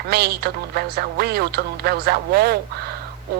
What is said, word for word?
may, todo mundo vai usar will, todo mundo vai usar won't.